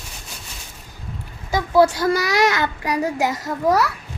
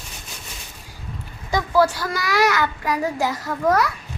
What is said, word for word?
তো প্রথমে আপনাদের দেখাবো